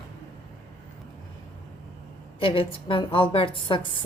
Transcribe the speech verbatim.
Evet, ben Albert saksısını